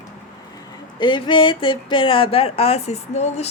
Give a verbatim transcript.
Evet, hep beraber A sesini oluşturduk.